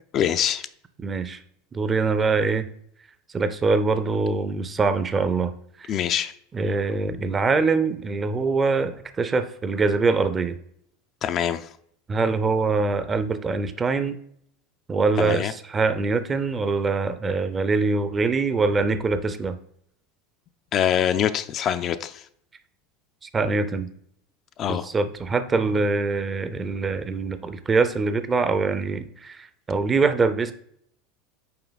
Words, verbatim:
ماشي. ماشي، دوري انا بقى ايه. اسالك سؤال برضو مش صعب ان شاء الله. ماشي. إيه العالم اللي هو اكتشف الجاذبية الأرضية؟ تمام. هل هو ألبرت أينشتاين، ولا تمام. إسحاق نيوتن، ولا آه، غاليليو غيلي، ولا نيكولا تسلا؟ آه نيوتن، اسحاق نيوتن. إسحاق نيوتن اه. بالظبط. وحتى ال ال ال القياس اللي بيطلع، أو يعني أو ليه وحدة باسم